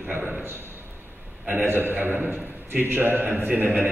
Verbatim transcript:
parent. And as a parent, teacher and senior manager